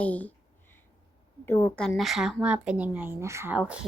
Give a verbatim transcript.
ดูกันนะคะว่าเป็นยังไงนะคะโอเค